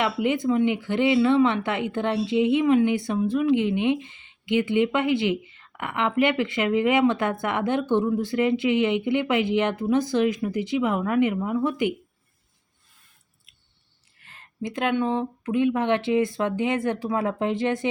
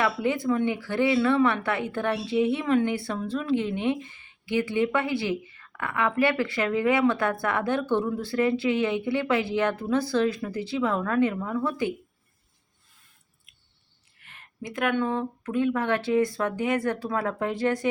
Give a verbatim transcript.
आपलेच म्हणणे खरे न मानता इतरांचेही म्हणणे समजून घेणे घेतले पाहिजे. आपल्यापेक्षा वेगळ्या मताचा आदर करून दुसऱ्यांचेही ऐकले पाहिजे. यातूनच सहिष्णुतेची भावना निर्माण होते. मित्रांनो, पुढील भागाचे स्वाध्याय जर तुम्हाला पाहिजे असेल